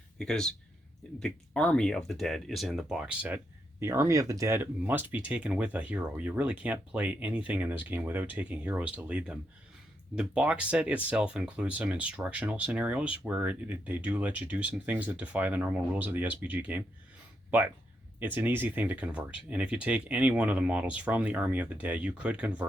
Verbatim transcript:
because the Army of the Dead is in the box set. The Army of the Dead must be taken with a hero. You really can't play anything in this game without taking heroes to lead them. The box set itself includes some instructional scenarios where they do let you do some things that defy the normal rules of the S B G game, but it's an easy thing to convert. And if you take any one of the models from the Army of the Dead, you could convert